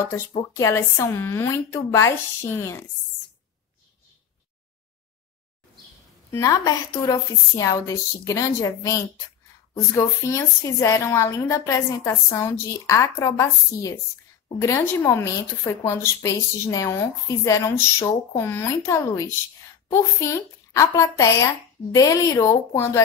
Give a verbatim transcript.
altas porque elas são muito baixinhas. Na abertura oficial deste grande evento, os golfinhos fizeram a linda apresentação de acrobacias. O grande momento foi quando os peixes neon fizeram um show com muita luz. Por fim, a plateia delirou quando